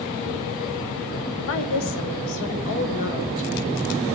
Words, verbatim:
Bye, this episode all about